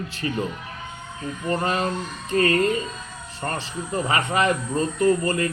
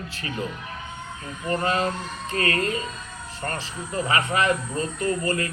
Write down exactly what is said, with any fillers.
ছিল। উপনয়নকে সংস্কৃত ভাষায় ব্রত বলে